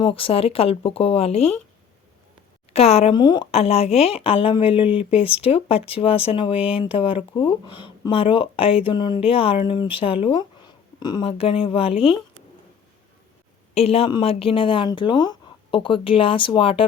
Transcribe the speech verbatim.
ఒకసారి కలుపుకోవాలి. కారము అలాగే అల్లం వెల్లుల్లి పేస్ట్ పచ్చివాసన పోయేంత వరకు మరో ఐదు నుండి ఆరు నిమిషాలు మగ్గనివ్వాలి. ఇలా మగ్గిన దాంట్లో ఒక గ్లాస్ వాటర్